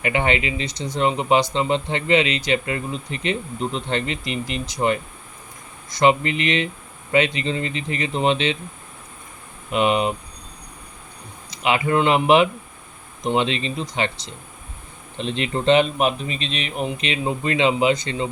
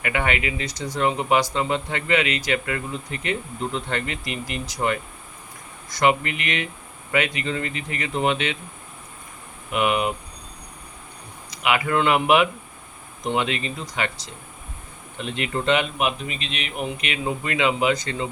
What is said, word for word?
একটা height and ডিস্টেন্সের অঙ্ক পাঁচ নাম্বার থাকবে, আর এই চ্যাপ্টারগুলো থেকে দুটো থাকবে তিন তিন ছয়। সব মিলিয়ে প্রায় ত্রিকোণমিতি থেকে তোমাদের আঠেরো নাম্বার তোমাদের কিন্তু থাকছে। তাহলে যে টোটাল মাধ্যমিকে যে অঙ্কের নব্বই নাম্বার, সেই